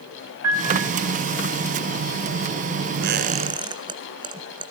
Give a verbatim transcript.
(no speech)